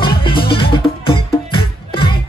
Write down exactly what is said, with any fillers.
(no speech)